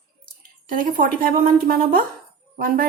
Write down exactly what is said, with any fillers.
তেনেকৈ ফৰ্টি ফাইভৰ মান কিমান হ'ব ওৱান বাই